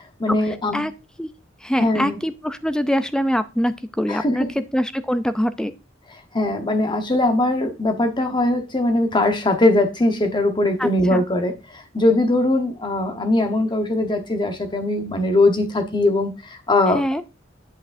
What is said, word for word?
তো মানে আম একই হ্যাঁ, হ্যাঁ। একই প্রশ্ন যদি আসলে আমি আপনাকে করি, আপনার ক্ষেত্রে আসলে কোনটা ঘটে? হ্যাঁ, মানে আসলে আমার ব্যাপারটা হয় হচ্ছে মানে আমি কার সাথে যাচ্ছি সেটার উপর একটু আচ্ছা। নির্ভর করে। যদি ধরুন আ আমি এমন কারো সাথে যাচ্ছি যার সাথে আমি মানে রোজই থাকি এবং আ হ্যাঁ।